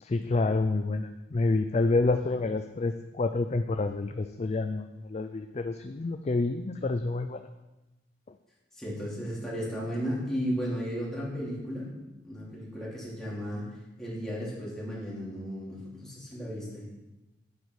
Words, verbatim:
Sí, claro, muy buena. Me vi tal vez las primeras tres, cuatro temporadas, del resto ya no, no las vi, pero sí, lo que vi me pareció muy bueno. Sí, entonces esta está buena. Y bueno, ahí hay otra película, una película que se llama El día después de mañana. No, no sé si la viste.